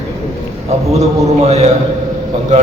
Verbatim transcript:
അഭൂതപൂർവമായ പങ്കാളി